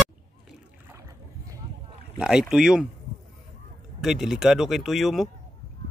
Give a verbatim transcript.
Na ay tuyom. Kay delikado kay tuyom mo.